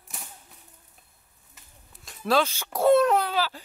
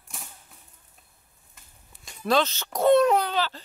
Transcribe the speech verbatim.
No kurwa!